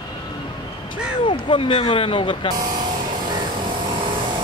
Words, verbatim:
Чего он меморен огрка?